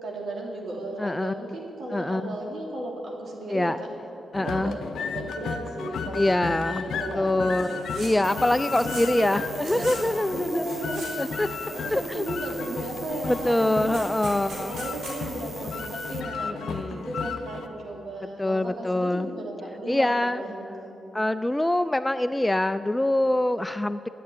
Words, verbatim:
Kadang-kadang juga olahraga, Heeh, mungkin kalau heeh. awalnya kalau aku sendiri ya, Iya, Kak, itu heeh. agak agak berat sih Iya, kalau olahraga betul. Iya, apalagi kalau sendiri ya. bener bener, karena aku nggak terbiasa ya, Betul, heeh. awalnya pengen dilakuin tapi ya Mhm. gitu deh Kak, coba. Betul Kalau Kakak betul. sendiri gimana Kak, dulu Iya, olahraga apa? eee, dulu memang ini ya, dulu hampir